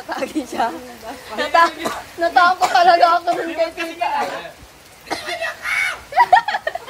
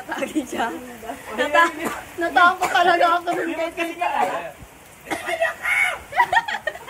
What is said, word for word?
Lagi siya. Nata natakot talaga ako dun kay tita.